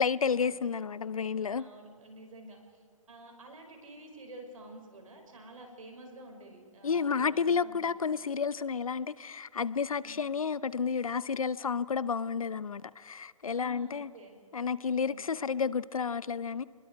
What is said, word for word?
Light ఎలిగేసిందనమాట బ్రెయిన్‌లో. అవును. నిజంగా. ఆహ్, అలాంటి టీవీ సీరియల్ సాంగ్స్ గూడా చాలా ఫేమస్‌గా ఉండేవి. ఈ ఆహ్, మా ఈ టీవీలో కూడా రీసెంట్‌గా కొన్ని సీరియల్స్ ఉన్నాయి. ఎలా అంటే 'అగ్నిసాక్షి' హ్మ్. అని ఒకటుంది చూడు. ఆ సీరియల్ సాంగ్ కూడా బాగుండేదనమాట. ఎలా ఆ! అంటే ఓకే. నాకీ లిరిక్స్ సరిగ్గా గుర్తు రావట్లేదు గానీ